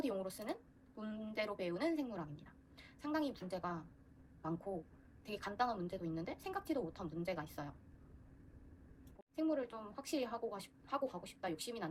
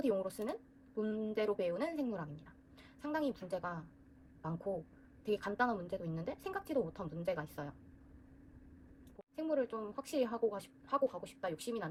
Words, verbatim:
스터디용으로 쓰는 문제로 배우는 생물학입니다. 상당히 문제가 많고 되게 간단한 문제도 있는데 생각지도 못한 문제가 있어요. 생물을 좀 확실히 하고, 가 싶, 하고 가고 싶다, 욕심이 난